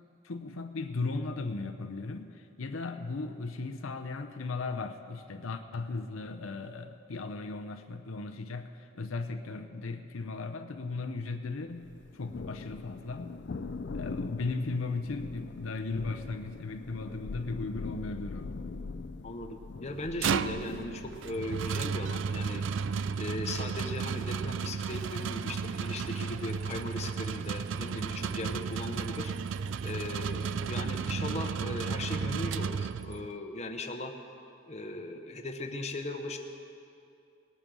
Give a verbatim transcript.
Çok ufak bir drone'la da bunu yapabilirim. Ya da bu şeyi sağlayan firmalar var. İşte daha hızlı e, bir alana yoğunlaşma, yoğunlaşacak özel sektörde firmalar var. Tabii bunların ücretleri çok aşırı fazla. E, benim firmam için daha yeni başlangıç emekleme adımında pek uygun olmayabilir o. Anladım. Ya bence şey de yani çok e, güzel bir alan. Yani e, sadece hani deprem riski değil, işte girişteki gibi kayma risklerinde birçok yerde kullanılabilir. E, yani inşallah e, her şey gönüllü olur. E, yani inşallah e, hedeflediğin şeyler ulaşır.